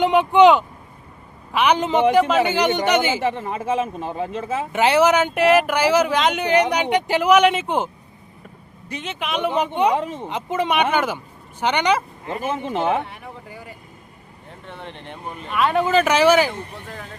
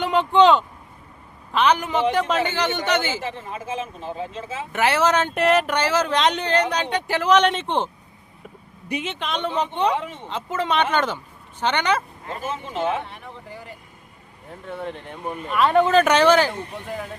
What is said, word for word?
మొక్కు కాళ్ళు మొక్తే బండి కదులుతుంది. డ్రైవర్ అంటే డ్రైవర్ వాల్యూ ఏంటంటే తెలియాలి నీకు. దిగి కాళ్ళు మొక్కు, అప్పుడు మాట్లాడదాం, సరేనా? ఆయన కూడా డ్రైవరే.